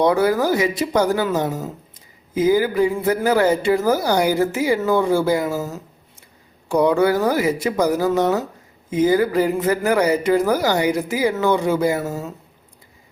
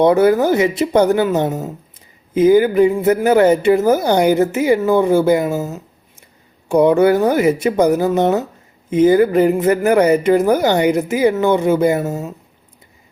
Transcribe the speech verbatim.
Code വരുന്നത് H പതിനൊന്നാണ്. ഈ ഒരു ബ്രീഡിംഗ് സെറ്റിൻ്റെ റേറ്റ് വരുന്നത് ആയിരത്തി എണ്ണൂറ് രൂപയാണ്. കോഡ് വരുന്നത് എച്ച് പതിനൊന്നാണ്. ഈ ഒരു ബ്രീഡിംഗ് സെറ്റിൻ്റെ റേറ്റ് വരുന്നത് ആയിരത്തി എണ്ണൂറ് രൂപയാണ്.